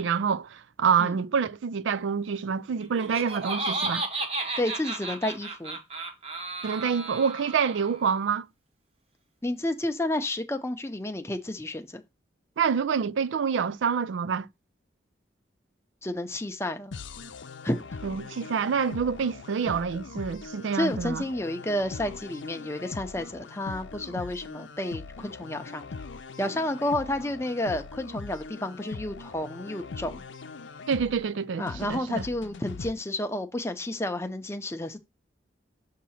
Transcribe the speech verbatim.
然后啊、呃嗯、你不能自己带工具是吧？自己不能带任何东西是吧？对，自己只能带衣服。只能带衣服，我可以带硫磺吗？你这就在那十个工具里面，你可以自己选择。那如果你被动物咬伤了怎么办？只能弃赛了。嗯，弃赛。那如果被蛇咬了也是是这样子吗？这曾经有一个赛季里面有一个参赛者，他不知道为什么被昆虫咬伤，咬伤了过后，他就那个昆虫咬的地方不是又痛又肿。对对对对对对。啊，然后他就很坚持说：“哦，我不想弃赛，我还能坚持。”可是